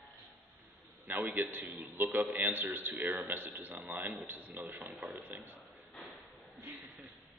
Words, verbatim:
Now we get to look up answers to error messages online, which is another fun part of things.